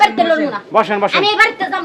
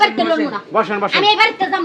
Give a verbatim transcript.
পারতে লমু না বসেন বসেন আমি এই বাড়িতে যাব